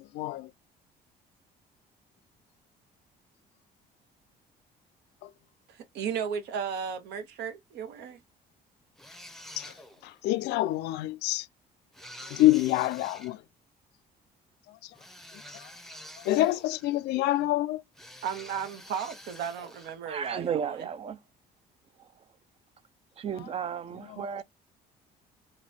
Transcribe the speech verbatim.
Why? You know which uh merch shirt you're wearing? I think I want to do the Yaya one. Is there such thing as the Yaya one? I'm I'm paused because I don't remember a Yaya the Yaya one. She's um wearing